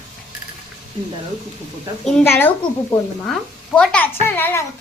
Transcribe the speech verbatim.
இந்த அளவுக்கு உப்பு போட்டா இந்த அளவுக்கு உப்பு போடணுமா? போட்டாச்சு. அதனால நாங்கள்